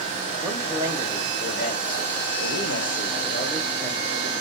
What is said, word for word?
What are the languages for that? We must see.